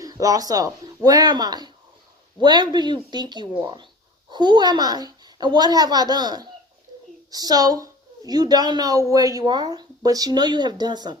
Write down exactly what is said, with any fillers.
Lost self. Where am I? Where do you think you are? Who am I? And what have I done? So, you don't know where you are, but you know you have done something.